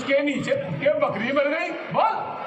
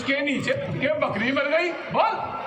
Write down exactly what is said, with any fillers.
के नीचे के बकरी मर गई बोल।